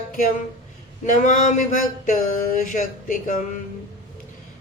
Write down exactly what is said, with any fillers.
नमामि भक्त शक्तिकं